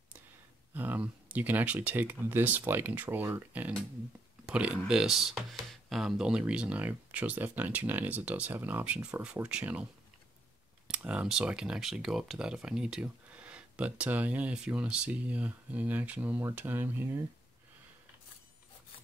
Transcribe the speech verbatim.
Um, you can actually take this flight controller and put it in this. Um, the only reason I chose the F nine twenty-nine is it does have an option for a fourth channel. Um, so I can actually go up to that if I need to. But uh, yeah, if you want to see uh, it in action one more time here.